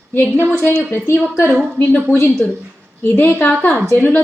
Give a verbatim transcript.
యజ్ఞము చేయు ప్రతి ఒక్కరూ నిన్ను పూజింతురు. ఇదే కాక జనుల